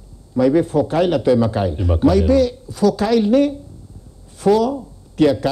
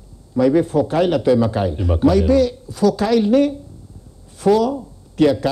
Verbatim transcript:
mai be fokail atau makail mai be fokail ne fo tia